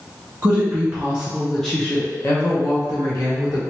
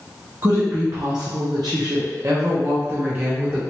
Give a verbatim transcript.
Could it be possible that she should ever walk them again with a